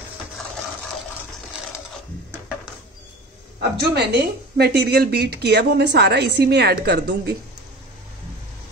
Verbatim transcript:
अब जो मैंने मटेरियल बीट किया वो मैं सारा इसी में ऐड कर दूंगी।